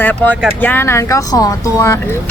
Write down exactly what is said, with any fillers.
แต่ปอยกับย่านั้นก็ขอตัว